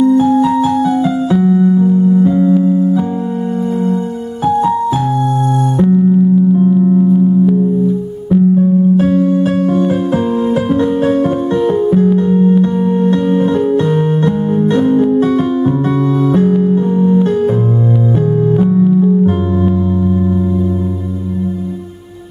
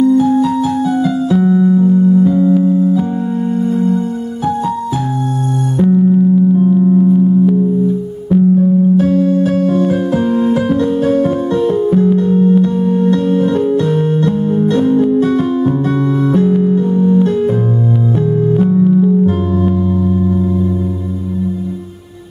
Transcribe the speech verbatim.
(no speech)